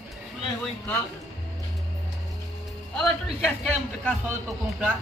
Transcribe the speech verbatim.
Levou em casa. Ela trouxe as quer ficar falando pra eu comprar.